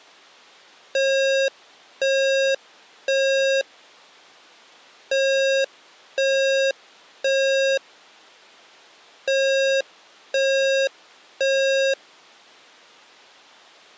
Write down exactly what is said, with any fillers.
(no speech)